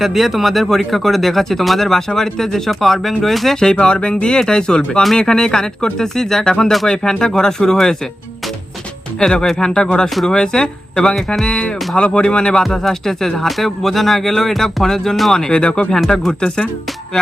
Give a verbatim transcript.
একটা দিয়ে তোমাদের পরীক্ষা করে দেখাচ্ছি। তোমাদের বাসা বাড়িতে যেসব পাওয়ার ব্যাংক রয়েছে সেই পাওয়ার ব্যাংক দিয়ে এটাই চলবে। আমি এখানে কানেক্ট করতেছি। যাক, এখন দেখো এই ফ্যানটা ঘোরা শুরু হয়েছে। এই দেখো এই ফ্যানটা ঘোরা শুরু হয়েছে এবং এখানে ভালো পরিমাণে বাতাস আসতেছে, হাতে বোঝা না গেলেও এটা ফোনের জন্য অনেক। এই দেখো ফ্যানটা ঘুরতেছে।